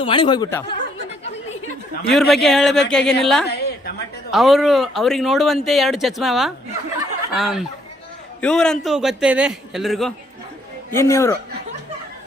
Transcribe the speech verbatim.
ಮನೆಗೆ ಹೋಗ್ಬಿಟ್ಟಾವ. ಇವ್ರ ಬಗ್ಗೆ ಹೇಳಬೇಕಾಗೇನಿಲ್ಲ. ಅವರು ಅವ್ರಿಗೆ ನೋಡುವಂತೆ ಎರಡು ಚಚ್ಮಾವ. ಇವರಂತೂ ಗೊತ್ತೇ ಇದೆ ಎಲ್ರಿಗೂ. ಇನ್ನು ಇವರು